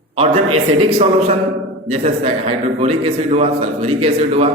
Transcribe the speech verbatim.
और जब acidic solution जैसे हाइड्रोक्लोरिक एसिड हुआ, सल्फ्यूरिक एसिड हुआ,